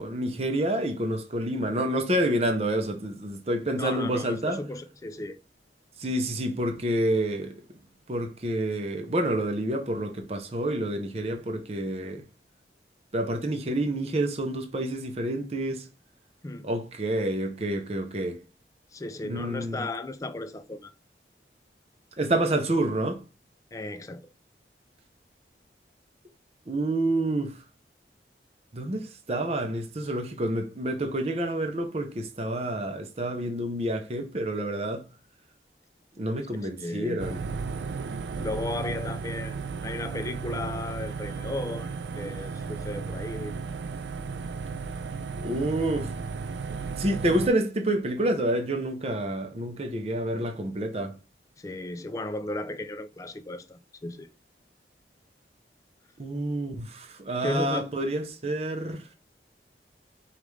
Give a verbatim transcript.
Con Nigeria y conozco Lima. No, no estoy adivinando, ¿eh? O sea, te- te- estoy No, pensando en no, voz no, está alta. supuesto. Sí, sí. Sí, sí, sí, porque, porque, bueno, lo de Libia por lo que pasó y lo de Nigeria porque, pero aparte Nigeria y Níger son dos países diferentes. Mm. Ok, ok, ok, ok. Sí, sí, no, no Mm, está, no está por esa zona. está más al sur, ¿no? Eh, exacto. Uf, ¿dónde estaban estos zoológicos? Me, me tocó llegar a verlo porque estaba, estaba viendo un viaje, pero la verdad no me Sí, sí. convencieron. Luego había también, hay una película, El Rey León, que sucede por ahí. Uf. Sí, ¿te gustan este tipo de películas? La verdad, yo nunca, nunca llegué a verla completa. Sí, sí, bueno, cuando era pequeño era un clásico esta. Sí, sí. Uf. ¿Qué es Ah, otra? podría ser.